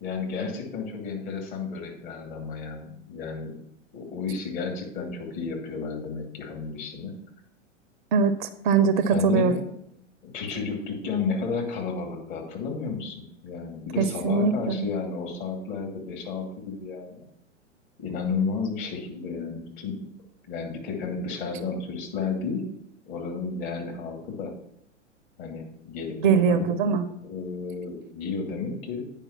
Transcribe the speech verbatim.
Yani gerçekten çok enteresan börekler ama ya. Yani o, o işi gerçekten çok iyi yapıyorlar demek ki hamur işini. Evet, bence de Yani ne katılıyorum. küçücük dükkan ne kadar kalabalıktı hatırlamıyor musun? Yani bir de sabaha karşı Kesinlikle. yani o saatlerde beş altı gibi yani inanılmaz bir şekilde yani bütün yani bir tek hani dışarıdan turistler değil oranın yerli halkı da hani gelip Geliyordu oradan değil mi? e, yiyor demek ki